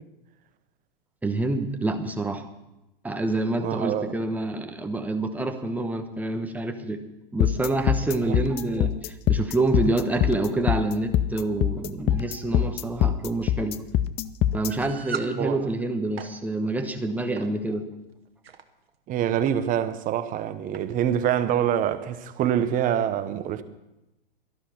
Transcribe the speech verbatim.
الهند لا بصراحة. آه، زي ما انت قلت كده، آه، انا بقيت بتقرف منهم انا كمان، مش عارف ليه. بس انا حاسس ان الهند بشوف لهم فيديوهات اكل او كده على النت، وبحس ان هم بصراحة اكلهم مش حلو. فمش عارف ايه الحلو في هو الهند، بس ما جاتش في دماغي قبل كده. هي غريبة فعلا الصراحة، يعني الهند فعلا دولة تحس كل اللي فيها مقرف.